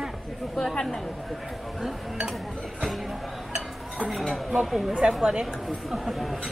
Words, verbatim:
ยูทูบเบอร์ท่านหนึ่งมาปรุงแซ่บกว่าเด้